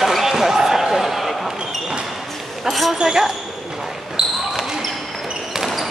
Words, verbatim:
The hell's I got?